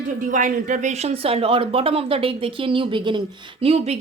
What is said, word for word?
divine interventions and और bottom of the deck देखिए new beginning new beginning